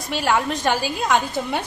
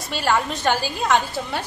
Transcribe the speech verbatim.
इसमें लाल मिर्च डाल देंगे आधी चम्मच,